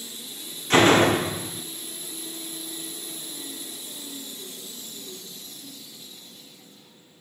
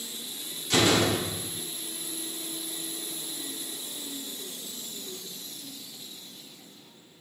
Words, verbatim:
(no speech)